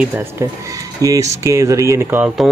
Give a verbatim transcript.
Best है, ये इसके ज़रिए निकालता हूँ।